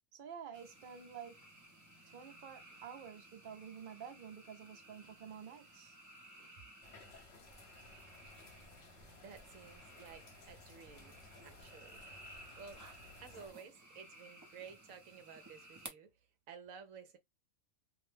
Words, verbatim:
So yeah, I spent like twenty-four hours without leaving my bedroom because I was playing Pokemon X. That seems like a dream, actually. Well, as always, it's been great talking about this with you. I love listening.